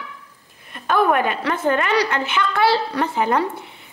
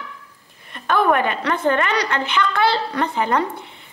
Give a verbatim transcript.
أولا مثلا الحقل مثلا